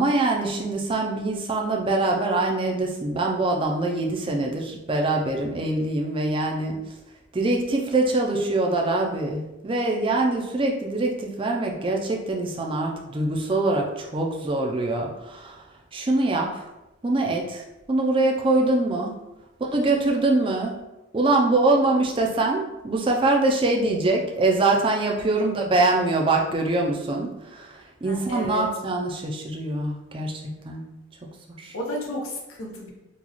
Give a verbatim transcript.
Ama yani şimdi sen bir insanla beraber aynı evdesin. Ben bu adamla yedi senedir beraberim, evliyim ve yani direktifle çalışıyorlar abi. Ve yani sürekli direktif vermek gerçekten insanı artık duygusal olarak çok zorluyor. Şunu yap, bunu et, bunu buraya koydun mu? Bunu götürdün mü? Ulan bu olmamış desen bu sefer de şey diyecek. E zaten yapıyorum da beğenmiyor, bak görüyor musun? İnsan ne Evet. yapacağını şaşırıyor gerçekten. Çok zor. O da çok sıkıntı bir